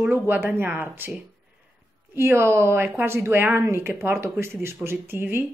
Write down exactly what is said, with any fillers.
solo guadagnarci. Io è quasi due anni che porto questi dispositivi